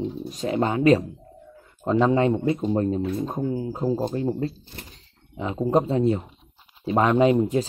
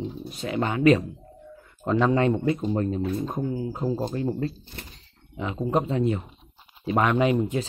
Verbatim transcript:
sẽ bán điểm. Còn năm nay mục đích của mình là mình cũng không không có cái mục đích à, cung cấp ra nhiều. Thì bài hôm nay mình chia sẻ